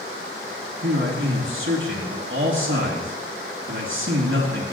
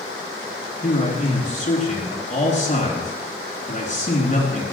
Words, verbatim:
Here I am searching on all sides, and I see nothing.